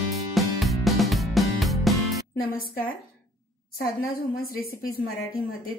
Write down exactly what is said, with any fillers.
नमस्कार, साधना झुमस रेसिपीज मराठी मध्ये